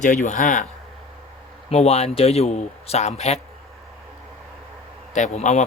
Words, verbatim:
เจออยู่ห้าเมื่อวานเจออยู่สามแพ็คแต่ผมเอามา